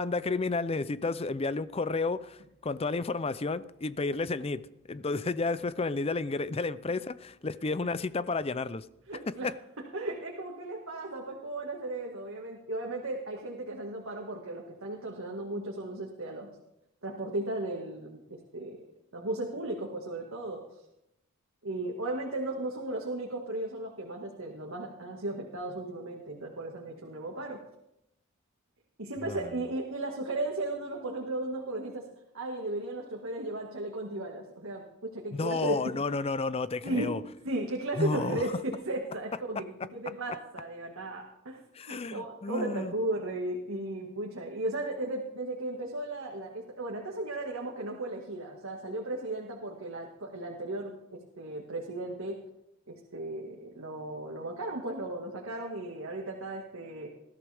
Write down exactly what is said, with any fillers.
banda criminal necesitas enviarle un correo con toda la información y pedirles el N I T. Entonces ya después con el N I T de la, ingre- de la empresa les pides una cita para llenarlos. Es como, ¿qué les pasa? Pues, ¿cómo van a hacer eso? Obviamente, y obviamente hay gente que está haciendo paro porque los que están extorsionando mucho son los, este, a los transportistas del, este, los buses públicos, pues sobre todo. Y obviamente no, no son los únicos, pero ellos son los que más, este, los más han sido afectados últimamente, entonces por eso han hecho un nuevo paro. Y siempre se, y, y, y la sugerencia de uno, por ejemplo, de unos congresistas, ay, deberían los choferes llevar chaleco antibalas. O sea, pucha, ¿qué No, clase no, no, no, no, no te creo. de... Sí, ¿qué clase de No. sugerencia es esa? Es como que, ¿qué te pasa? De verdad. ¿Cómo, cómo se te ocurre? Y, y pucha, y o sea, desde, desde que empezó la, la esta, bueno, esta señora digamos que no fue elegida, o sea, salió presidenta porque la, el anterior este, presidente este, lo, lo vacaron, pues lo, lo sacaron y ahorita está este